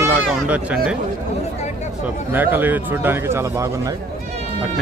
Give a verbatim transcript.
లాగా ఉండొచ్చండి. సో మేకలు చూడడానికి చాలా బాగున్నాయి.